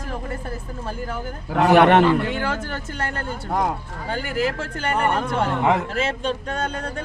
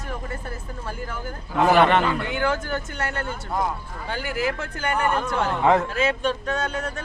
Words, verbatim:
ఒకటేసారి ఇస్తే నువ్వు మళ్ళీ రావు కదా. ఈ రోజు వచ్చి లైన్ లో నిల్చుంటావు, మళ్ళీ రేపు వచ్చి లైన్ లో నిల్చోవాలి. రేపు దొరుకుతుందా లేదా